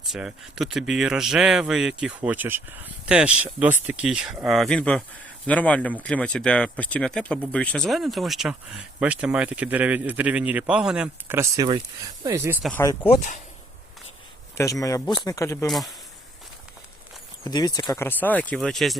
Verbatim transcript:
Тут тобі і рожевий, який хочеш. Теж досить такий, він би в нормальному кліматі, де постійно тепло, був би вічно зелений, тому що, бачите, має такі дерев'янілі пагони, красивий. Ну і, звісно, хайкот. Теж моя бусинка любима. Подивіться, яка краса, які величезні